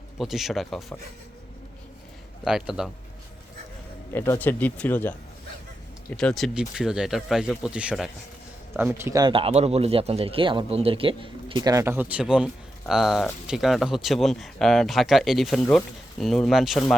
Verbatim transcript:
পঁচিশশো টাকা অফার। আরেকটা দাম, এটা হচ্ছে ডিপ ফিরোজা, এটা হচ্ছে ডিপ ফিরোজা, এটার প্রাইসও পঁচিশশো টাকা। তো আমি ঠিকানাটা আবারও বলে দিই আপনাদেরকে, আমার বোনদেরকে, ঠিকানাটা হচ্ছে বোন ঠিকানাটা হচ্ছে বোন ঢাকা এলিফ্যান্ট রোড, নূর ম্যানশন